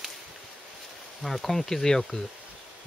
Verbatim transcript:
まあ根気強く